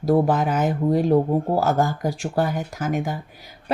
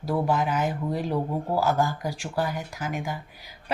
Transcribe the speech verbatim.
दो बार आए हुए लोगों को आगाह कर चुका है थानेदार।